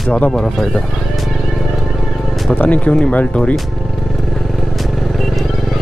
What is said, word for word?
ज़्यादा बर्फ़ है इधर, पता नहीं क्यों नहीं मेल्ट हो रही।